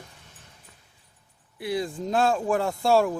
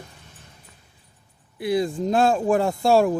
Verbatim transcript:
is not what I thought it was.